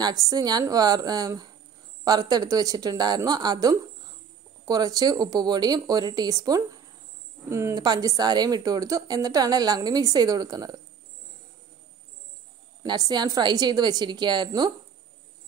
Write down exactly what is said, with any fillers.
Nuts ഞാൻ വറുത്തെടുത്ത് വെച്ചിട്ടുണ്ടായിരുന്നു. അതും കുറച്ച് ഉപ്പുപൊടിയും ഒരു ടീസ്പൂൺ പഞ്ചസാരയും ഇട്ട് കൊടുത്തു. എന്നിട്ടാണ് എല്ലാം കൂടി മിക്സ് ചെയ്ത് കൊടുക്കുന്നത്. നട്ട്സ് ഞാൻ ഫ്രൈ ചെയ്ത് വെച്ചിരിക്കുകയായിരുന്നു.